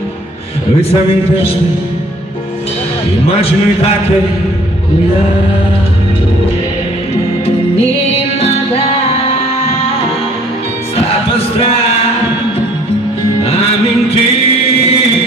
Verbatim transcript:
лицами теж immaginate quella nimada sta per strada a mentire.